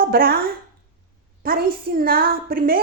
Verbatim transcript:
cobrar para ensinar primeiro